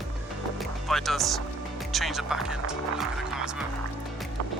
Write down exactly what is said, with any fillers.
but it does change the back end look of the car as well.